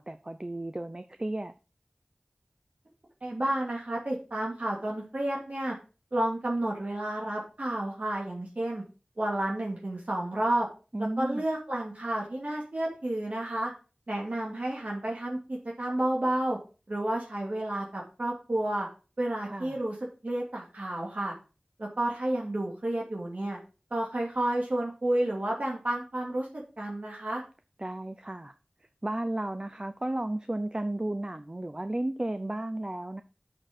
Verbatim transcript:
แต่พอดีโดยไม่เครียดในบ้านนะคะติดตามข่าวจนเครียดเนี่ยลองกำหนดเวลารับข่าวค่ะอย่างเช่นวันละหนึ่งถึงสองรอบอืแล้วก็มเลือกแหล่งข่าวที่น่าเชื่อถือนะคะแนะนำให้หันไปทำกิจกรรมเบาๆหรือว่าใช้เวลากับครอบครัวเวลาค่ะที่รู้สึกเครียดจากข่าวค่ะแล้วก็ถ้ายังดูเครียดอยู่เนี่ยก็ค่อยๆชวนคุยหรือว่าแบ่งปันความรู้สึกกันนะคะ ได้ค่ะบ้านเรานะคะก็ลองชวนกันดูหนังหรือว่าเล่นเกมบ้างแล้วนะ